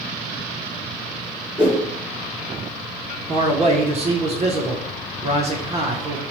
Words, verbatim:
Far away, the sea was visible, rising high